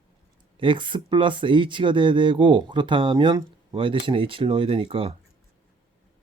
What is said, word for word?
x 플러스 h가 돼야 되고, 그렇다면 y 대신에 h를 넣어야 되니까